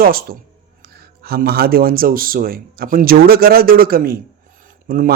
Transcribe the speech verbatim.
असतो. हा महादेवांचा उत्सव आहे. आपण जेवढं कराल तेवढं कमी. म्हणून